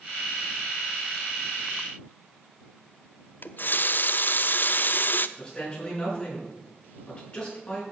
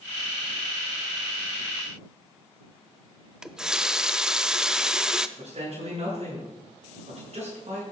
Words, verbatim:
Substantially nothing. Just five